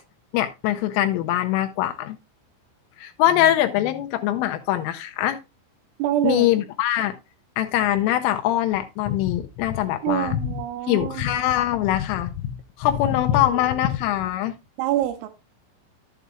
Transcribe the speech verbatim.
เนี่ยมันคือการอยู่บ้านมากกว่าว่าเดี๋ยวเดี๋ยวไปเล่นกับน้องหมาก่อนนะคะได้เลมีแบบยว่าอาการน่าจะอ้อนและตอนนี้น่าจะแบบอ๋ว่าอหิวข้าวแล้วค่ะขอบคุณน้องตองมากนะคะได้เลยค่ะ